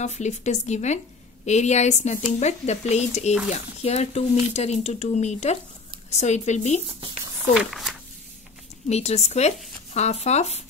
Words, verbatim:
of lift is given. Area is nothing but the plate area. Here two meter into two meter. So it will be four meter square. Half of